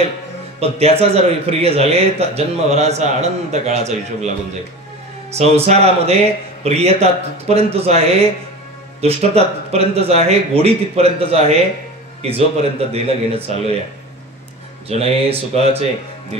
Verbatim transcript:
पण त्याचा जर विपर्य झाले तर जन्मभराचा अनंत काळाचा हिशोब लागून जाईल. संसारामध्ये प्रियता तिथपर्यंतच आहे, दुष्टता तिथपर्यंतच आहे, गोडी तिथपर्यंतच आहे की जोपर्यंत देणं घेणं चालू आहे. जने सुखाचे